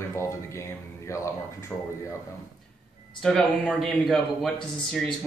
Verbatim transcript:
involved in the game, and you got a lot more control over the outcome. Still got one more game to go, but what does the series